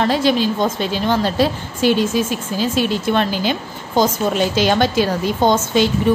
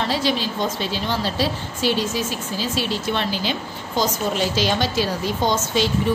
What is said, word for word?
ആണ് ജെമിനിൻ ഫോസ്ഫേറ്റിന് വന്നിട്ട് C D C സിക്സിന് C D T വണ്ണിന് ഫോസ്ഫോറിലേറ്റ് ചെയ്യാൻ പറ്റിയിരുന്നത്. ഈ ഫോസ്ഫേറ്റ് ഗ്രൂപ്പ്